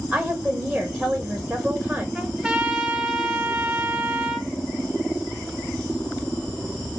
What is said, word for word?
I have been near telling her several times.